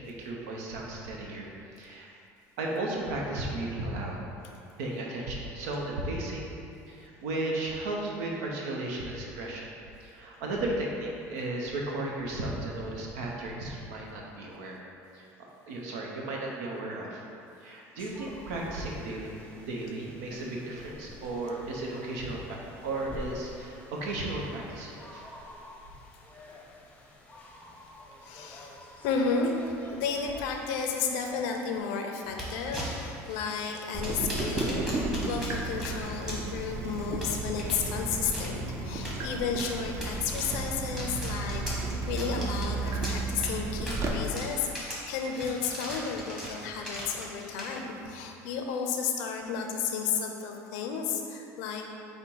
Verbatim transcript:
I think your voice sounds steadier. I've also practiced reading aloud, paying attention to tone and pacing, which helps with articulation and expression. Another technique is recording yourself to notice patterns you might not be aware. Uh, you, sorry, you might not be aware of. Do you think practicing daily, daily makes a big difference, or is it occasional pra- or is occasional practice enough? Mm-hmm. Daily practice is definitely more effective. Like any skill, vocal control improve moves when it's consistent. Even short exercises like reading aloud or practicing key phrases can build stronger vocal habits over time. You also start noticing subtle things like